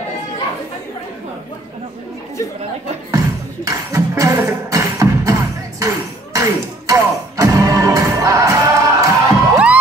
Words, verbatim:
One, two, three, four.